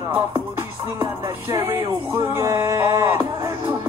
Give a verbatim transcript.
Varför lyssningarna kör och sjunger.